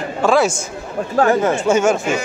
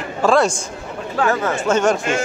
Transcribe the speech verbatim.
الرئيس لاباس الله يبارك فيك.